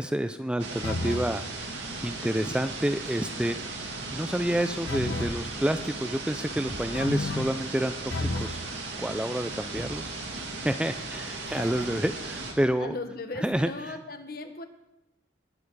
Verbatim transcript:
Es una alternativa interesante. Este, no sabía eso de, de los plásticos. Yo pensé que los pañales solamente eran tóxicos a la hora de cambiarlos a los bebés, A pero los bebés, no, también